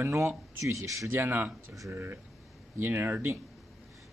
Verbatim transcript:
分钟，具体时间呢就是因人而定。